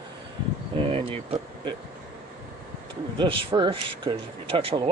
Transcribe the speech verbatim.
And you put it through this first, because if you touch all the way